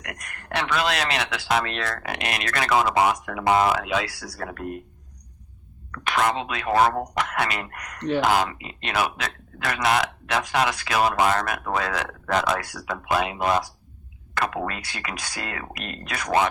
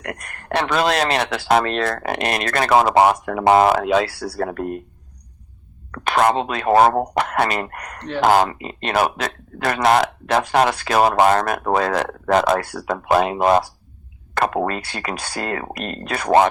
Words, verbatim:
And really, I mean, at this time of year, and you're going to go into Boston tomorrow, and the ice is going to be probably horrible. I mean, yeah. um, you know, there, there's not that's not a skill environment the way that, that ice has been playing the last couple weeks. You can see, you just watch